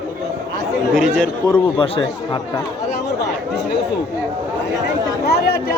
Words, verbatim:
ব্রিজের পূর্ব পাশে হাটটা।